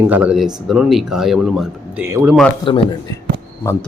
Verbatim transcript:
కలగజేస్తుందో నీ గాయములు మార్పు. దేవుడు మాత్రమేనండి మనతో